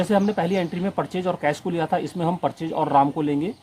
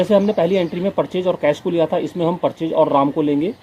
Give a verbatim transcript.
जैसे हमने पहली एंट्री में परचेज और कैश को लिया था, इसमें हम परचेज और राम को लेंगे।